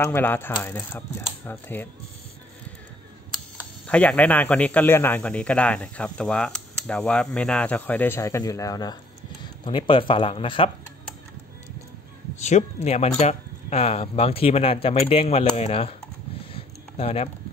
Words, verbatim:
ตั้งเวลาถ่ายนะครับเดี๋ยวเราเทสถ้าอยากได้นานกว่านี้ก็เลื่อนนานกว่านี้ก็ได้นะครับแต่ว่าเดาว่าไม่น่าจะค่อยได้ใช้กันอยู่แล้วนะตรงนี้เปิดฝาหลังนะครับชึบเนี่ยมันจะอ่าบางทีมันอาจจะไม่เด้งมาเลยนะแล้วเนี่ย